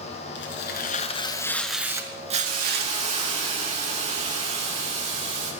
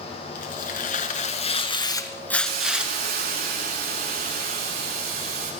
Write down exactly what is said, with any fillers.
(no speech)